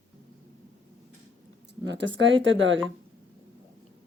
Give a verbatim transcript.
Натискаєте далі.